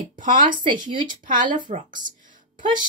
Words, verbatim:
Past a huge pile of rocks. Push